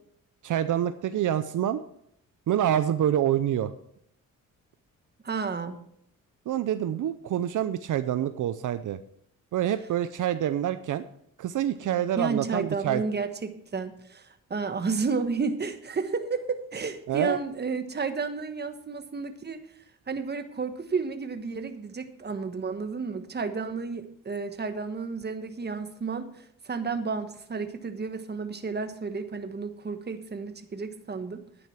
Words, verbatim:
çaydanlıktaki yansımamın ağzı böyle oynuyor. Ha. Ulan dedim bu konuşan bir çaydanlık olsaydı. Böyle hep böyle çay demlerken kısa hikayeler Yani anlatan bir çaydanlığın çay. gerçekten e, ağzına bir He? an e, çaydanlığın yansımasındaki hani böyle korku filmi gibi bir yere gidecek anladım, anladın mı? Çaydanlığı e, çaydanlığın üzerindeki yansıman senden bağımsız hareket ediyor ve sana bir şeyler söyleyip hani bunu korku eksenine çekecek sandım.